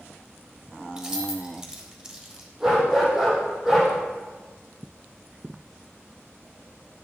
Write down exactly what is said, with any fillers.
(no speech)